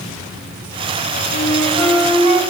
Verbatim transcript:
(no speech)